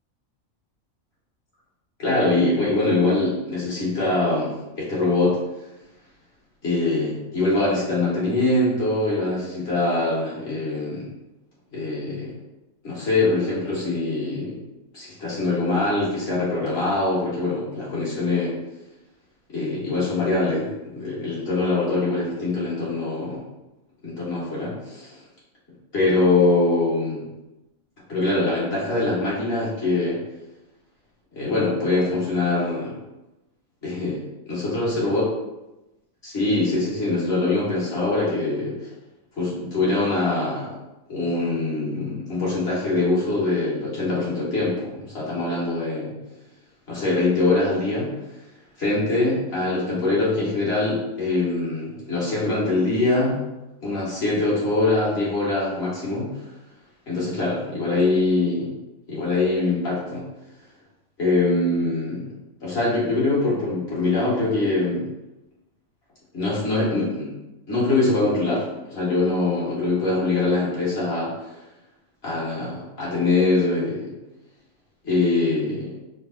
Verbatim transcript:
Claro, y bu- bueno, igual necesita este robot, eh, igual va a necesitar mantenimiento y va a necesitar, eh, eh, no sé, por ejemplo, si, si está haciendo algo mal, que sea reprogramado, porque bueno, las condiciones eh, igual son variables. El entorno de laboratorio igual es distinto al entorno, entorno afuera. Pero, pero claro, la ventaja de las máquinas es que, eh, bueno, pueden funcionar. eh, nosotros ese robot, sí, sí, sí, sí, nosotros lo habíamos pensado para que fun- tuviera una, un, un porcentaje de uso del ochenta por ciento del tiempo. O sea, estamos hablando de, no sé, veinte horas al día, frente a los temporeros que en general eh, lo hacían durante el día, unas siete ocho horas, diez horas máximo. Entonces, claro, igual ahí, igual ahí hay un impacto. Eh, o sea, yo, yo creo, por, por, por mi lado, creo que no es, no es- no, no creo que se pueda controlar. O sea, yo no, no creo que puedas obligar a las empresas a, a, a tener eh,